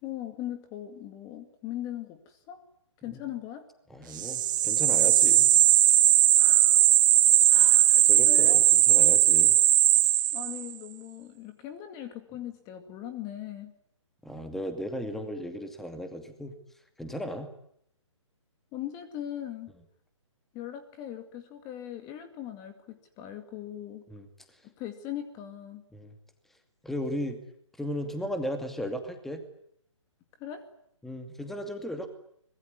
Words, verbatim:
어, 근데 더 뭐 고민되는 거 없어? 괜찮은 거야? 아, 뭐 괜찮아야지. 어쩌겠어. 그래? 괜찮아야지. 아니, 너무 이렇게 힘든 일을 겪고 있는지 내가 몰랐네. 아, 내가 내가 이런 걸 얘기를 잘 안 해가지고 괜찮아. 언제든 음, 연락해. 이렇게 속에 일 년 동안 앓고 있지 말고. 음, 옆에 있으니까. 음. 그래, 우리 그러면은 조만간 내가 다시 연락할게. 그래? 음, 괜찮아지면 또 연락.